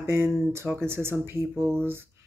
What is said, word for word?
I've been talking to some peoples